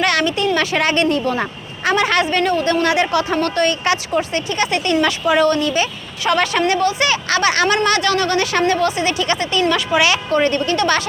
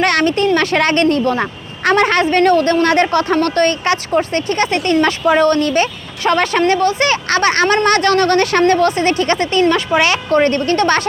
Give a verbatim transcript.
আমি তিন মাসের আগে নিব না। আমার হাজব্যান্ডে ওদের ওনাদের কথা মতোই কাজ করছে, ঠিক আছে তিন মাস পরে ও নিবে, সবার সামনে বলছে। আবার আমার মা জনগণের সামনে বলছে যে ঠিক আছে তিন মাস পরে এক করে দিব, কিন্তু বাসায়